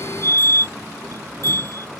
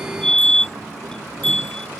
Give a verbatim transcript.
(no speech)